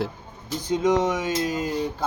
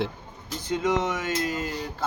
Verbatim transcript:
দিছিল